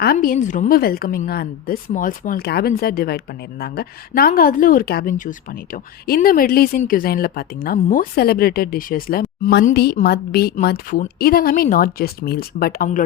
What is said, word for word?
Ambience ரொம்ப வெல்கமிங்காக இருந்தது. Small small கேபின்ஸாக divide பண்ணியிருந்தாங்க. நாங்கள் அதில் ஒரு கேபின் சூஸ் பண்ணிட்டோம். இந்த மிடில் ஈஸ்டின் குசைனில் பார்த்தீங்கன்னா மோஸ்ட் செலிப்ரேட்டட் டிஷ்ஷஸில் மந்தி, மத்பி, மத்ஃபூன் இதெல்லாமே நாட் ஜஸ்ட் மீல்ஸ், பட் அவங்களோட